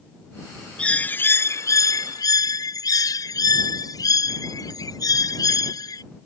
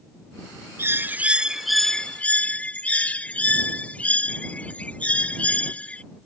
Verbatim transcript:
(no speech)